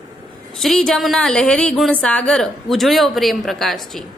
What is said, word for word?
શ્રી જમના લહેરી ગુણ સાગર ઉજળ્યો પ્રેમ પ્રકાશજી।